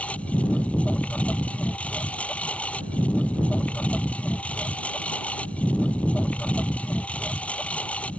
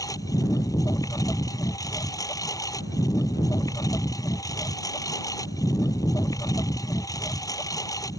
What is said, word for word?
(no speech)